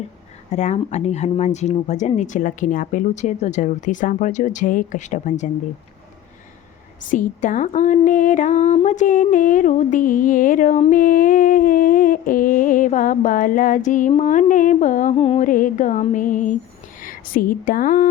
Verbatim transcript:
રામ અને હનુમાનજીનું ભજન નીચે લખીને આપેલું છે, તો જરૂરથી સાંભળજો. જય કષ્ટભંજન દેવ. સીતા અને રામ જેને રુદિયે રમે, એવા બાલાજી મને બહુ રે ગમે. સીતા